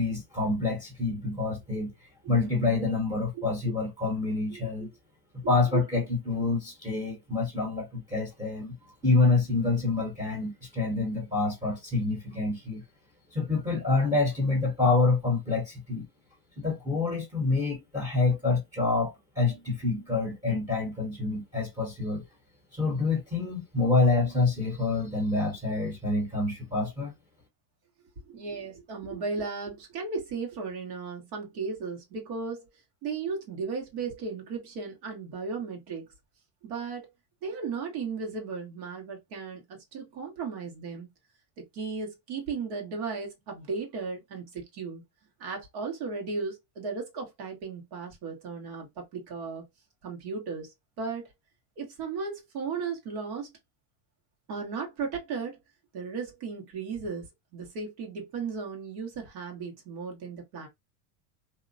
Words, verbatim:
increase complexity because they multiply the number of possible combinations. So password cracking tools take much longer to catch them. Even a single symbol can strengthen the password significantly. So people underestimate the power of complexity. So the goal is to make the hacker's job as difficult and time consuming as possible. So do you think mobile apps are safer than websites when it comes to password? Yes, the mobile apps can be safer in uh, some cases because they use device based encryption and biometrics, but they are not invisible. Malware can uh, still compromise them. The key is keeping the device updated and secure. Apps also reduce the risk of typing passwords on uh, public uh, computers, but if someone's phone is lost are not protected, the risk increases. The safety depends on user habits more than the plan.